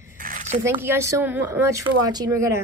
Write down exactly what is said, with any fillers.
So thank you guys so much for watching. We're gonna